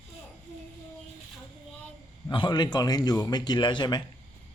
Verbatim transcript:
เอาเล่นของเล่นอยู่ไม่กินแล้วใช่ไหม